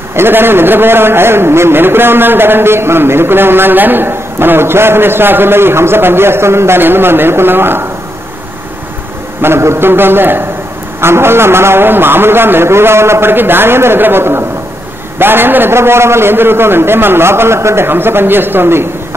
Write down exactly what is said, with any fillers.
ఎందుకని నిద్రపోవడం అదే మేము మెలుకునే ఉన్నాం కదండి, మనం మెలుకునే ఉన్నాం కానీ మనం ఉచ్ఛ్వాస నిశ్వాసంలో ఈ హంస పనిచేస్తుందని దాని ఎందుకు మనం మెలుకున్నామా? మనకు గుర్తుంటుందే. అందువల్ల మనం మామూలుగా మెలకువగా ఉన్నప్పటికీ దాని ఎందుకు నిద్రపోతున్నాం. మనం దాని ఎందుకు నిద్రపోవడం వల్ల ఏం జరుగుతుందంటే మన లోపల ఉన్నటువంటి హంస పనిచేస్తోంది.